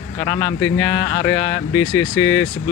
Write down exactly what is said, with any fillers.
karena nantinya area di sisi sebelah